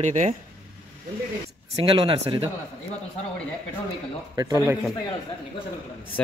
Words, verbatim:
ಇದೆ single owner sir ಇದು. Petrol vehicle.